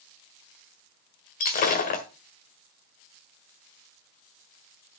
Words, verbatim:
(no speech)